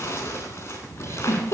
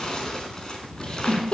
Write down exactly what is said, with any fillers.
(no speech)